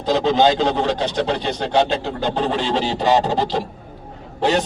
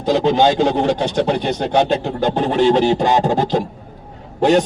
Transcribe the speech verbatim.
నాయకులకు కూడా కష్టపడి చేసిన కాంట్రాక్టర్ డబ్బులు కూడా ఇవ్వరు ఈ ప్రభుత్వం. వైఎస్